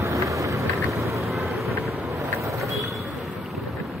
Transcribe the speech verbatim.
(no speech)